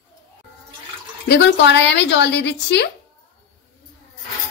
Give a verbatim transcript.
দেখুন কড়াই আমি জল দিয়ে দিচ্ছি।